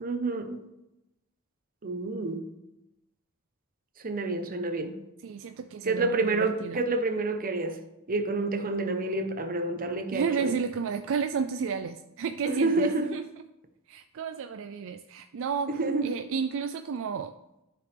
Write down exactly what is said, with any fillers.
Ujú. Mm, suena bien, suena bien. Sí, siento que ¿Qué es sería lo muy primero, qué es divertido. lo primero que harías? Ir con un tejón de Namibia a preguntarle qué ha hecho hoy. Decirle como de, ¿cuáles son tus ideales? ¿Qué sientes? ¿Cómo sobrevives? No, eh, incluso como